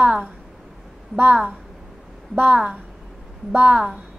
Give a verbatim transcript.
ba ba ba ba